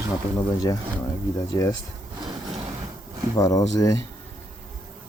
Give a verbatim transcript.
Na pewno będzie, no jak widać jest. Dwa rozy.